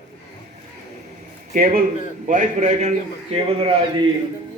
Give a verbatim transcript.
ਕੇਵਲ vice president ਕੇਵਲ ਰਾਜ ਜੀ